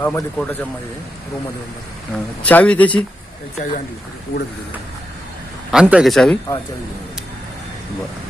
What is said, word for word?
मध्ये कोर्टाच्या मध्ये रूम मध्ये. चावी त्याची चावी आणली उडत गेली. आणताय का चावी? हा चावी. बरं.